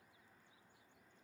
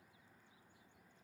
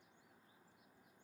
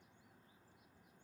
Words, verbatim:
(no speech)